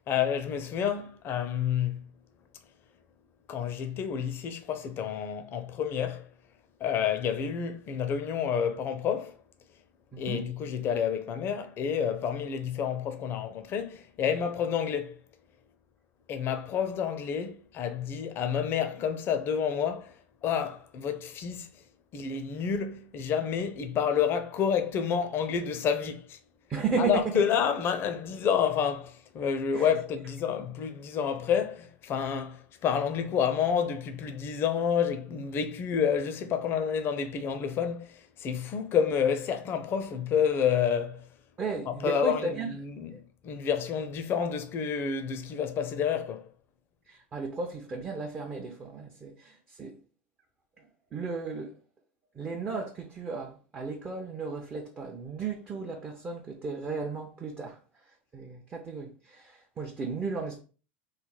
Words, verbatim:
Heu, je me souviens, hem, quand j'étais au lycée, je crois que c'était en en première, heu, il y avait eu une réunion, heu, parents-prof et Mmh. du coup, j'étais allé avec ma mère et heu, parmi les différents profs qu'on a rencontrés, il y avait ma prof d'anglais et ma prof d'anglais a dit à ma mère comme ça devant moi: «Ah, votre fils, il est nul, jamais il parlera correctement anglais de sa vie». Alors que là, ma dix ans, enfin, heu, je ouais, peut-être dix ans, plus de dix ans après, enfin, je parle anglais couramment depuis plus de dix ans. J'ai vécu, heu, je sais pas combien d'années dans des pays anglophones. C'est fou comme, heu, certains profs peuvent, heu, Ouais, enfin, peuvent des fois, avoir il va bien. une une version différente de ce que de ce qui va se passer derrière, quoi. Ah, les profs, ils feraient bien de la fermer des fois. Ouais, c'est, c'est... Le, le- les notes que tu as à l'école ne reflètent pas du tout la personne que tu es réellement plus tard. C'est catégorique. Moi, j'étais nul en espagnol.